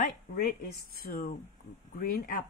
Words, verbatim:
Right, red is to green apple.